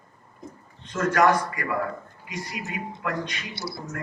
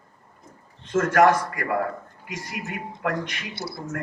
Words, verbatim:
सूर्यास्त के बाद किसी भी पंछी को तुमने